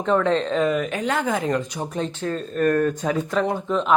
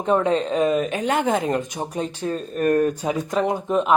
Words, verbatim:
നമുക്ക് അവിടെ എല്ലാ കാര്യങ്ങളും ചോക്ലേറ്റ് ചരിത്രങ്ങളൊക്കെ